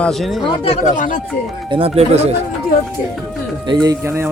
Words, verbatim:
আসেনি, এনার প্লেট এসেছে এই এইখানে।